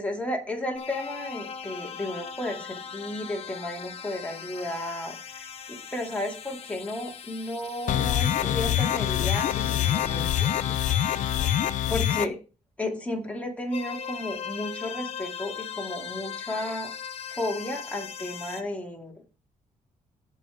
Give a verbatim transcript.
Ese es el tema de, de, de uno poder servir, el tema de uno poder ayudar. Pero ¿sabes por qué no, no enfermería? Porque eh, siempre le he tenido como mucho respeto y como mucha fobia al tema de,